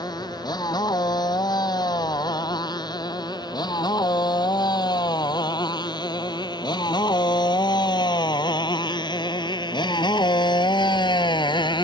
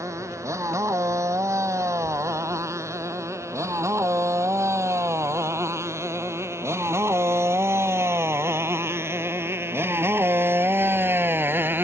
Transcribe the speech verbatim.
(no speech)